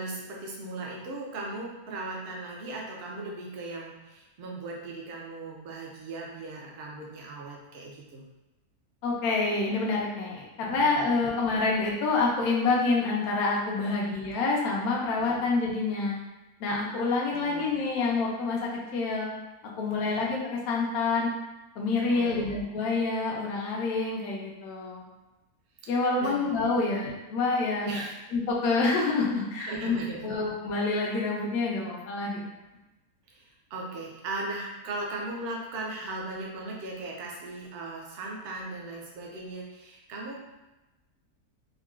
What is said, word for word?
seperti semula itu kamu perawatan lagi atau kamu lebih ke yang membuat diri kamu bahagia biar rambutnya awet kayak gitu? Oke, ini menarik nih. Karena, eee, kemarin itu aku imbangin antara aku bahagia sama perawatan jadinya. Nah, aku ulangin lagi nih yang waktu masa kecil. Aku mulai lagi pakai santan, kemiri, lidah Mhm. buaya, urang-aring, kayak gitu. Ya walaupun Loh, bau ya, cuma ya untuk, eee, untuk kembali lagi rambutnya ya nggak apa-apa lah gitu. oke, eee, nah kalau kamu melakukan hal banyak banget ya kayak kasih, eee, santan dan lain sebagainya, kamu